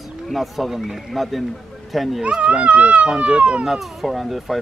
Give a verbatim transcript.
not suddenly, not in ten years, twenty years, one hundred, or not four hundred, five